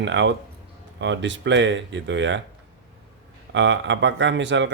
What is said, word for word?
out uh, display gitu ya. Uh, apakah misalkan